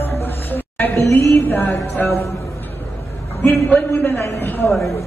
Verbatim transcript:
I believe that um, when women are empowered,